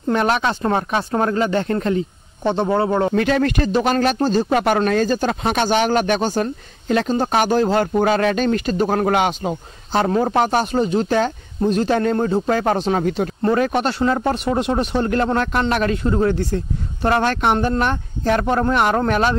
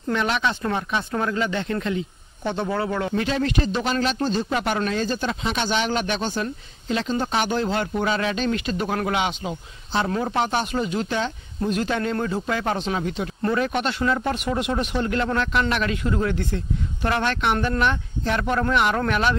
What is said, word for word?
মেলা কাস্টমার কাস্টমারগুলা দেখেন খালি কত বড় বড় মিঠাই মিষ্টির দোকানগুলা তুমি ঢুকতে পারো না। এই যে তোরা ফাঁকা জায়গাগুলা দেখছেন এগুলা কিন্তু কাদয় ভরপুর আর এটাই মিষ্টির দোকানগুলো আসলো। আর মোর পাতা আসলো জুতা, মুই জুতা নিয়ে মুই ঢুকপাই পারছ না ভিতরে। মোর এই কথা শোনার পর ছোট ছোট শোলগুলা মনে হয় কান্নাকাটি শুরু করে দিছে। তোরা ভাই কান্দেন না, এরপর আমি আরো মেলা